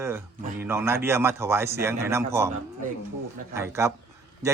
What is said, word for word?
เออมื้อนี้น้องนาเดียมาถวายเสียงให้น้ำพร้อมให้กับ